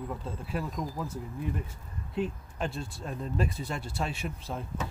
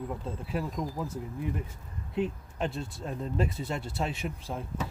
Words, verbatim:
We've got the, the chemical, once again Unix, heat, agit and then next is agitation. So